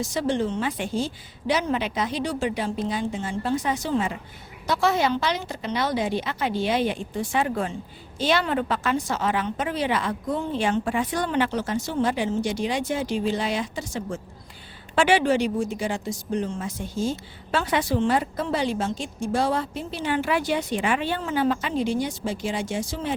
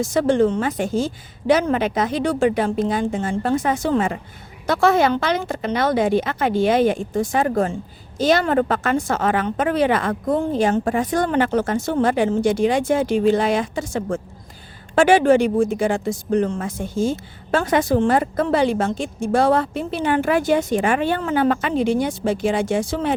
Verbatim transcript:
sebelum Masehi dan mereka hidup berdampingan dengan bangsa Sumer. Tokoh yang paling terkenal dari Akkadia yaitu Sargon. Ia merupakan seorang perwira agung yang berhasil menaklukkan Sumer dan menjadi raja di wilayah tersebut. Pada dua ribu tiga ratus sebelum Masehi, bangsa Sumer kembali bangkit di bawah pimpinan Raja Sirar yang menamakan dirinya sebagai Raja Sumer.